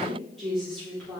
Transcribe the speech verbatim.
Jesus replied,